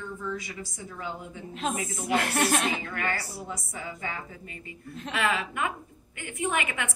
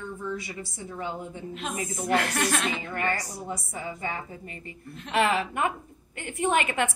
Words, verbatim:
version of Cinderella than maybe the Walt Disney, right? Yes. A little less uh, vapid, maybe. Uh, not if you like it, that's